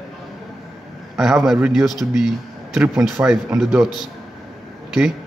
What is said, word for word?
I have my radius to be three point five on the dot. Okay,